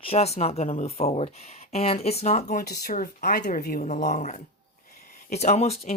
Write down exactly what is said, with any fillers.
just not going to move forward. And it's not going to serve either of you in the long run. It's almost